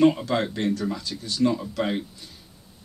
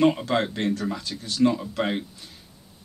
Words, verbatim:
not about being dramatic. It's not about